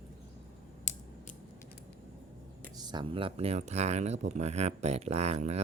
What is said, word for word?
สำหรับแนวทางนะครับผมมาห้าแปดล่างนะครับ